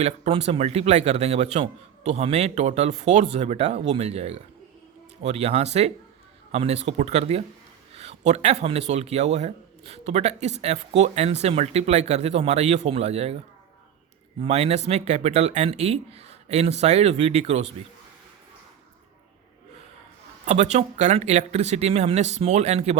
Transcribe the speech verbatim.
Electron से multiply कर देंगे बच्चों तो हमें टोटल फोर्स जो है बेटा वो मिल जाएगा। और यहाँ से हमने इसको पुट कर दिया और F हमने सोल्व किया हुआ है, तो बेटा इस F को N से मल्टीप्लाई कर दे तो हमारा ये फॉर्मूला आ जाएगा, माइनस में capital N E inside we D cross B. अब बच्चों करंट इलेक्ट्रिसिटी में हमने स्मॉल एन की